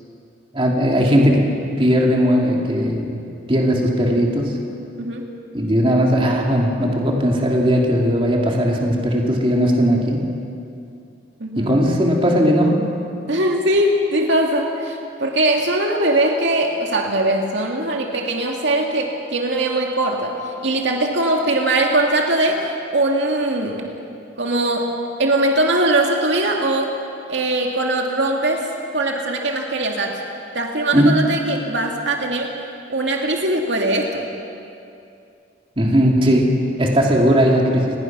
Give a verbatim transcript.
Hay gente que pierde, que pierde sus perritos Ujú. y de una vez, ah, bueno, me pongo a pensar el día que le vaya a pasar eso a mis perritos que ya no estén aquí. Y Ujú. con eso se me pasa el enojo. Sí, sí pasa. Porque son unos bebés que, o sea, bebés, son unos ani- pequeños seres que tienen una vida muy corta. Y literalmente es como firmar el contrato de un, como el momento más doloroso de tu vida o eh, cuando rompes con la persona que más querías. O sea, estás firmando un contrato de que vas a tener una crisis después de esto. Ujú, sí, está segura de la crisis.